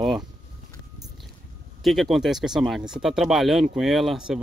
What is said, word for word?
Ó, o que que acontece com essa máquina? Você está trabalhando com ela, você